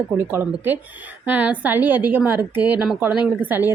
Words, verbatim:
கோழி குழம்புக்கு. சளி அதிகமாக இருக்குது, நம்ம குழந்தைங்களுக்கு சளி